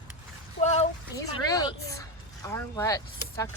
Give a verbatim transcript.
Whoa. These roots are what suck